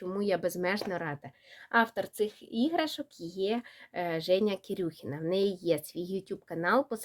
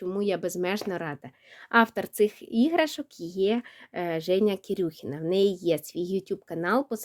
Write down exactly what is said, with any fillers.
тому я безмежно рада. Автор цих іграшок є Женя Кирюхіна. В неї є свій ютуб канал,